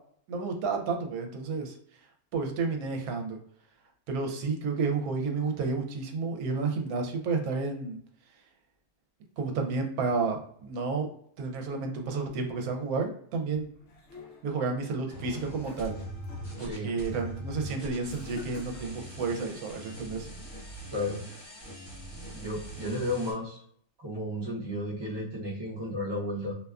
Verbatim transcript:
no me gustaba tanto, pues entonces, por eso terminé dejando. Pero sí, creo que es un hobby que me gustaría muchísimo irme al gimnasio para estar en, como también para no tener solamente un pasatiempo que sea jugar, también mejorar mi salud física como tal. Sí, Porque realmente no se siente bien sentir que no tengo fuerza y eso a veces, ¿entendés? claro. Yo, yo le veo más como un sentido de que le tenés que encontrar la vuelta.